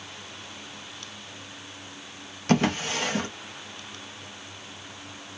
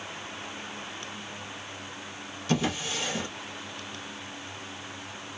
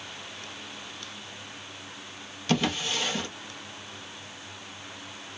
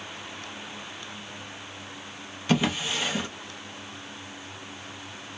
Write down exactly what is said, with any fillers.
(no speech)